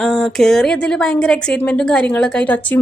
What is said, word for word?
കയറിയതിൽ ഭയങ്കര എക്സൈറ്റ്മെൻറ്റും കാര്യങ്ങളൊക്കെ ആയിട്ട് ഒച്ചയും